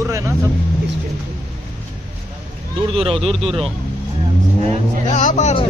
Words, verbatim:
दूर रहे ना सब, दूर दूर रहो, दूर दूर रहो। आप आ रहे